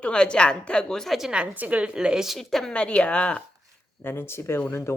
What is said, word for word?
통하지 않다고 사진 안 찍을래? 싫단 말이야. 나는 집에 오는 동안